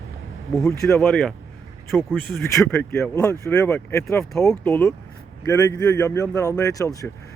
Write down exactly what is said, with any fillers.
Bu Hulki de var ya, çok huysuz bir köpek ya. Ulan şuraya bak, etraf tavuk dolu. Gene gidiyor yamyamdan almaya çalışıyor.